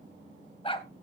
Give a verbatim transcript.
(no speech)